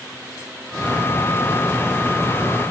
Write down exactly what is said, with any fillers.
(no speech)